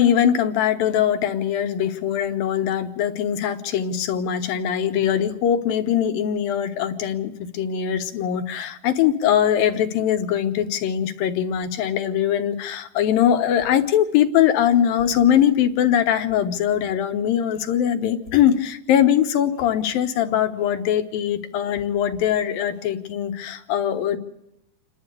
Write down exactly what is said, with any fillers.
Even compared to the ten years before and all that, the things have changed so much, and I really hope maybe ne- in near uh, ten fifteen years more, I think uh, everything is going to change pretty much, and everyone, uh, you know uh, I think people are now, so many people that I have observed around me also, they are being they are being so conscious about what they eat and what they are uh, taking, uh,